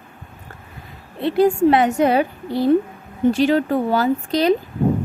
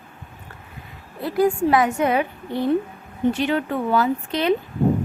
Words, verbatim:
It is measured in zero to one scale.